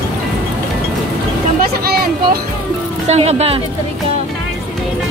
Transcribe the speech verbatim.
Saan ba sakayan ko? Saan ka ba?